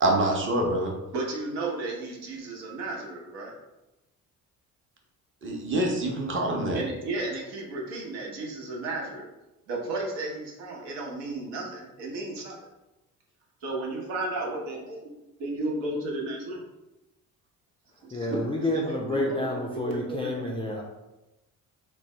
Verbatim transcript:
I'm not sure, brother. But you know that he's Jesus of Nazareth, right? Yes, you can call him that. And, yeah, and they keep repeating that, Jesus of Nazareth. The place that he's from, it don't mean nothing. It means something. So when you find out what they mean, then you'll go to the next one. Yeah, we gave him a breakdown before you came in here.